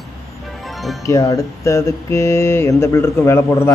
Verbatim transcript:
okay, அடுத்ததுக்கு எந்த பில்டருக்கும் வேலை போடுறதா